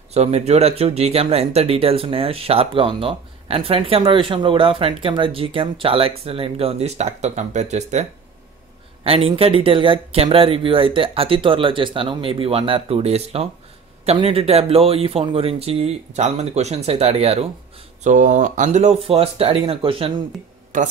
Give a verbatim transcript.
So మీరు చూడొచ్చు జీకామ్లో ఎంత డీటెయిల్స్ ఉన్నాయో, షార్ప్గా ఉందో. అండ్ ఫ్రంట్ కెమెరా విషయంలో కూడా ఫ్రంట్ కెమెరా జీకామ్ చాలా ఎక్సలెంట్గా ఉంది స్టాక్తో కంపేర్ చేస్తే. అండ్ ఇంకా డీటెయిల్గా కెమెరా రివ్యూ అయితే అతి త్వరలో చేస్తాను, మేబీ వన్ ఆర్ టూ డేస్లో. కమ్యూనిటీ ట్యాబ్లో ఈ ఫోన్ గురించి చాలామంది క్వశ్చన్స్ అయితే అడిగారు. సో అందులో ఫస్ట్ అడిగిన క్వశ్చన్